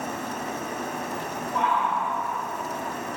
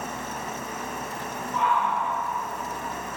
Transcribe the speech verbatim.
(no speech)